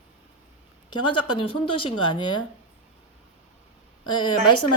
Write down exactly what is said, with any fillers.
경아 작가님 손 드신 거 아니에요? 예, 예, 말씀